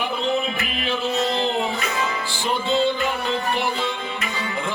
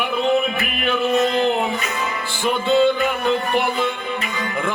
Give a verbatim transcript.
П'єро, що де рани пали.